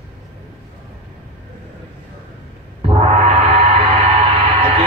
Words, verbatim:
(no speech)